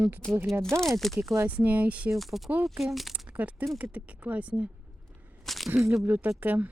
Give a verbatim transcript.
Тут виглядає, такі класні ще упаковки, картинки такі класні. Люблю таке.